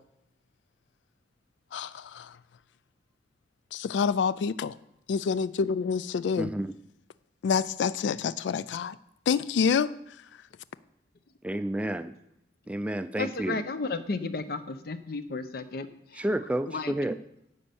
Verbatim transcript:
It's the God of all people. He's going to do what he needs to do. Mm-hmm. That's that's it. That's what I got. Thank you. Amen. Amen. Thank Pastor you. Greg, I want to piggyback off of Stephanie for a second. Sure, Coach. Like, go ahead.